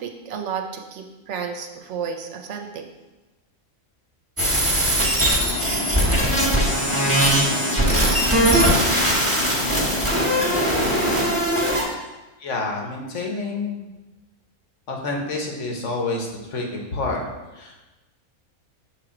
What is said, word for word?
picked a lot to keep Frank's voice authentic. Yeah, maintaining authenticity is always the tricky part.